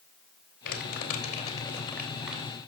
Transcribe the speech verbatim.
(no speech)